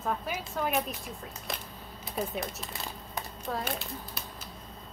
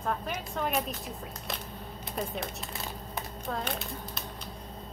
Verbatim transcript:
Soft clearance, so I got these two free because they were cheap. But